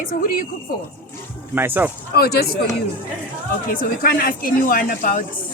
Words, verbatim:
So who do you cook for? Myself. Oh, just for you. Okay, so we can't ask anyone about